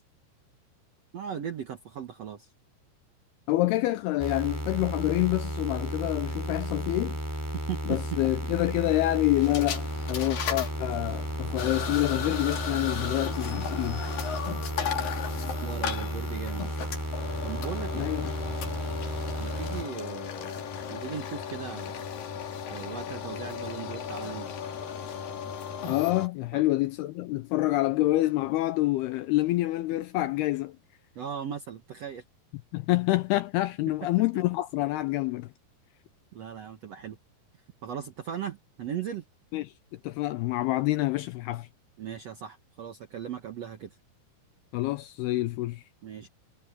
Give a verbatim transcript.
اه جدي كارفخال ده خلاص. هو كده كده خ- يعني محتاج له حجرين بس، وبعد كده نشوف هيحصل فيه ايه. بس كده كده يعني، لا لا، هو آه، كف- اسمه إيه ده، فالفيردي بس يعني دلوقتي تقيل. لا لا فالفيردي جامد. طب ما بقول لك ايه، ايوه. ما تيجي آه، ما تيجي نشوف كده آه، وقت توزيع البالون دور تعالى ننزل. اه يا حلوه دي، تصدق نتفرج على الجوائز مع بعض ولامين يامال بيرفع الجايزه. اه مثلا تخيل. عشان نبقى اموت من الحسره انا قاعد جنبك. لا لا يا عم تبقى حلو. فخلاص اتفقنا هننزل. ماشي اتفقنا مع بعضينا يا باشا في الحفل. ماشي يا صاحبي، خلاص اكلمك قبلها كده. خلاص زي الفل. ماشي.